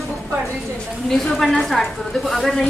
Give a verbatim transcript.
Book पढ़ रही चाहिए नहीं सौ पढ़ना स्टार्ट करो। देखो अगर नहीं